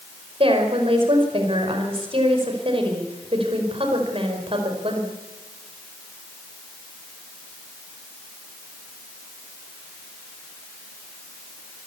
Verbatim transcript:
There, one lays one's finger on a mysterious affinity between public men and public women.